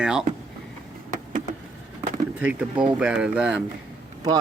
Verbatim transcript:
out and take the bulb out of them.